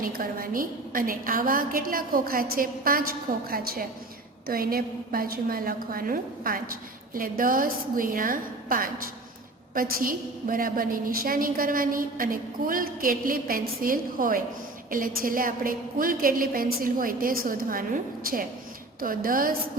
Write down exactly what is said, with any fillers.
કરવાની અને આવા કેટલા ખોખા છે? પાંચ ખોખા છે, તો એને બાજુમાં લખવાનું પાંચ, એટલે દસ ગુણ્યા પાંચ. પછી બરાબરની નિશાની કરવાની અને કુલ કેટલી પેન્સિલ હોય, એટલે છેલ્લે આપણે કુલ કેટલી પેન્સિલ હોય તે શોધવાનું છે. તો દસ